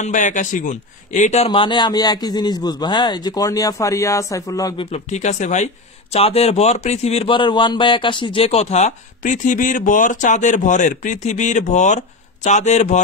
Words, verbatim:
One by একাশি গুণ, এইটার মানে আমি একই জিনিস বুঝবো। হ্যাঁ, এই যে কর্নিয়া ফারিয়া সাইফুল্লাহ বিপ্লব, ঠিক আছে ভাই। চাঁদের ভর পৃথিবীর ভরের ওয়ান বাই একাশি যে কথা, পৃথিবীর ভর চাঁদের ভরের, পৃথিবীর ভর চাঁদের ভর